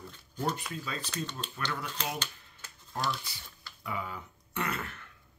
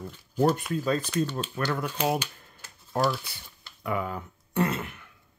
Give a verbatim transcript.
warp speed, light speed, whatever they're called, art, uh,